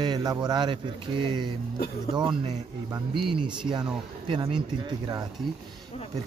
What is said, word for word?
lavorare perché le donne e i bambini siano pienamente integrati, perché